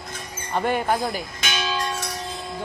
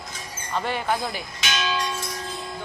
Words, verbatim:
Abe, kaso deh.